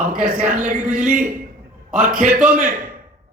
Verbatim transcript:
अब कैसे आने लगी बिजली? और खेतों में